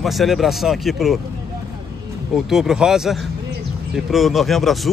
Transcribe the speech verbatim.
Uma celebração aqui pro Outubro Rosa e pro Novembro Azul.